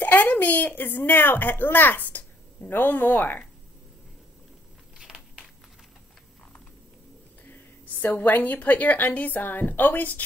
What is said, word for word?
The enemy is now at last no more. So when you put your undies on, always